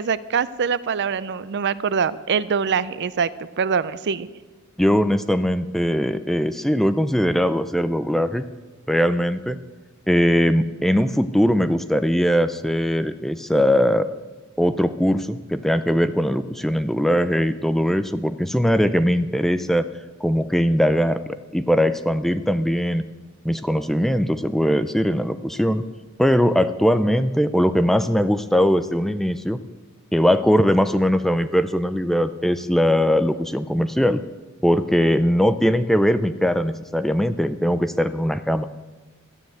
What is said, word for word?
sacaste la palabra, no, no me acordaba. El doblaje, exacto, perdón, sigue. Yo honestamente eh, sí, lo he considerado hacer doblaje, realmente. Eh, en un futuro me gustaría hacer esa otro curso que tenga que ver con la locución en doblaje y todo eso, porque es un área que me interesa como que indagarla y para expandir también mis conocimientos, se puede decir, en la locución. Pero actualmente, o lo que más me ha gustado desde un inicio, que va acorde más o menos a mi personalidad, es la locución comercial, porque no tienen que ver mi cara necesariamente, tengo que estar en una cámara.